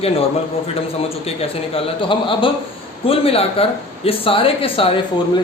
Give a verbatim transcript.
Normal profit हम समझ चुके हैं कैसे निकालना है। तो हम अब कुल मिलाकर ये सारे के सारे फॉर्मूले